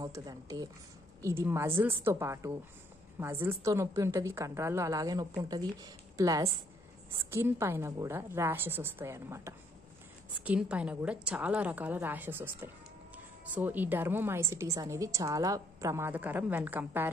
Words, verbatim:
అవుతుందంటే ఇది మజిల్స్తో పాటు మజిల్స్తో నొప్పి ఉంటుంది, కండరాల్లో అలాగే నొప్పి ఉంటుంది, ప్లస్ స్కిన్ పైన కూడా ర్యాషెస్ వస్తాయి అన్నమాట. స్కిన్ పైన కూడా చాలా రకాల ర్యాషెస్ వస్తాయి. సో ఈ డర్మోమైసిటిస్ అనేది చాలా ప్రమాదకరం వెన్ కంపేర్